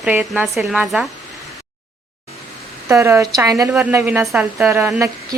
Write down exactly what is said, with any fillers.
प्रयत्न असेल माझा. तर चॅनलवर नवीन असाल तर नक्की